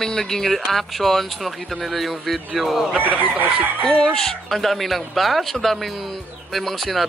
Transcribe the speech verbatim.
Naging reactions, nakita nila yung video na pinakita ko si Kush. Ang daming ng bash, ang daming may mga sinabi